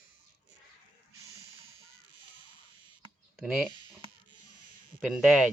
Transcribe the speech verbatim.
ตัวนี้เป็นแด้